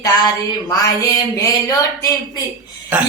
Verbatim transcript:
તારી માએ મેલો ટીપી